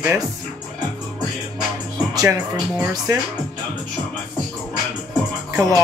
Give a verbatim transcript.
This Jennifer Morrison, Kala